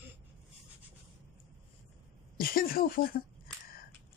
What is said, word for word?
itu